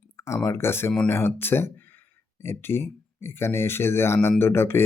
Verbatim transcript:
আমার কাছে মনে হচ্ছে এটি এখানে এসে যে আনন্দটা পেয়ে